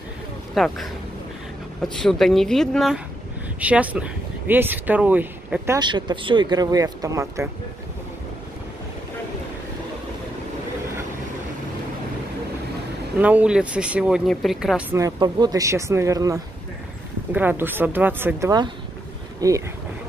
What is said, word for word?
Так, отсюда не видно. Сейчас весь второй этаж, это все игровые автоматы. На улице сегодня прекрасная погода. Сейчас, наверное, градуса двадцать два. И